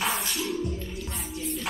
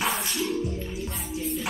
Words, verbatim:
She really acting